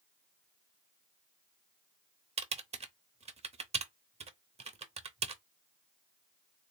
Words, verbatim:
(no speech)